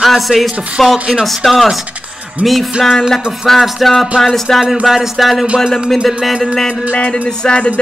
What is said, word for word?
I say it's the fault in our stars. Me flying like a five-star pilot, styling, riding, styling while I'm in the land and land and landing inside of the